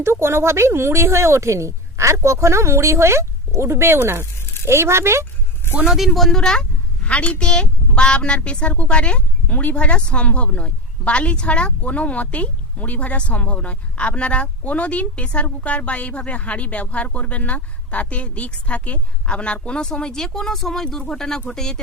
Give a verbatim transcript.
কিন্তু কোনোভাবেই মুড়ি হয়ে ওঠেনি, আর কখনো মুড়ি হয়ে উঠবেও না। এইভাবে কোনোদিন বন্ধুরা হাঁড়িতে বা আপনার প্রেসার কুকারে মুড়ি ভাজা সম্ভব নয়। বালি ছাড়া কোনো মতেই মুড়ি ভাজা সম্ভব নয়। আপনারা কোনোদিন প্রেসার কুকার বা এইভাবে হাঁড়ি ব্যবহার করবেন না, তাতে রিস্ক থাকে। আপনার কোনো সময় যে কোনো সময় দুর্ঘটনা ঘটে যেতে